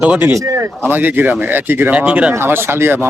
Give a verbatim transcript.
আমাকে গ্রামে একই গ্রামে আমার শালিয়া